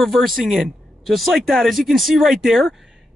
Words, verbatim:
reversing in. Just like that, as you can see right there.